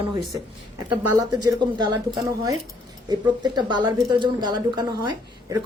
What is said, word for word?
হয়েছে। একটা বালাতে যেরকম গালা ঢুকানো হয়, এই প্রত্যেকটা বালার ভিতরে যেমন গালা ঢুকানো হয়, এরকম